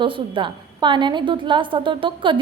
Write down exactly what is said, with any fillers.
तो सुद्धा पाण्याने धुतला असता तर तो कधी